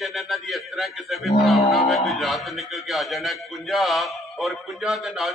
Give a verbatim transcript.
ਇਹਨਾਂ ਦੀ ਇਸ ਤਰ੍ਹਾਂ ਕਿਸੇ ਵੀ ਭਰਾਵਣਾ ਵਿੱਚ ਯਾਦ ਨਿਕਲ ਕੇ ਆ ਜਾਣਾ ਕੁੰਜਾ ਔਰ ਕੁੰਜਾ ਦੇ ਨਾਲ